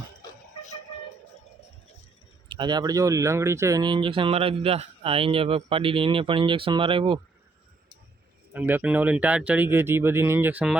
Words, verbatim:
આજે આપણે જો લંગડી છે એને ઇન્જેક્શન મારી દીધા. આ ઇન્જેક્શન પાડીને એને પણ ઇન્જેક્શન મરાવ્યું. અને બેકને ઓલી ટાર ચડી ગઈ હતી એ બધીને ઇન્જેક્શન